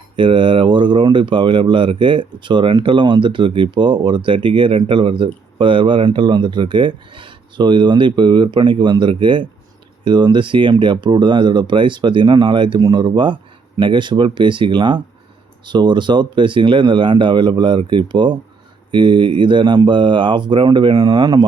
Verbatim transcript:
ஒரு கிரவுண்டு இப்போ அவைலபிளாக இருக்குது. ஸோ ரெண்டலும் வந்துட்டுருக்கு. இப்போது ஒரு தேர்ட்டிக்கே ரெண்டல் வருது, முப்பதாயிரரூபா ரெண்டல் வந்துட்டுருக்கு. ஸோ இது வந்து இப்போ விற்பனைக்கு வந்திருக்கு. இது வந்து சிஎம்டி அப்ரூவ்டு தான். இதோட ப்ரைஸ் பார்த்திங்கன்னா நாலாயிரத்தி முந்நூறுரூபா, நெகோஷியபிள் பேசிக்கலாம். ஸோ ஒரு சவுத் பேசிங்கில் இந்த லேண்டு அவைலபிளாக இருக்குது. இப்போது இதை நம்ம ஆஃப் கிரவுண்டு வேணும்னா நம்ம